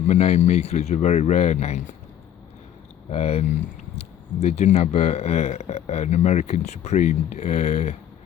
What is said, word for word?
My name Meikle is a very rare name. Um, they didn't have a, a, an American Supreme uh,